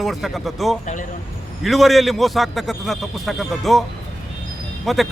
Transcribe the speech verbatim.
ಅಳವಡಿಸ್ತಕ್ಕಂಥದ್ದು, ಇಳುವರಿಯಲ್ಲಿ ಮೋಸ ಆಗ್ತಕ್ಕಂಥದ್ದನ್ನ ತಪ್ಪಿಸ್ತಕ್ಕಂಥದ್ದು, ಮತ್ತು